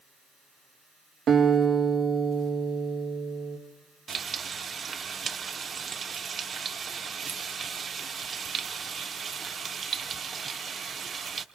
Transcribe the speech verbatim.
(no speech)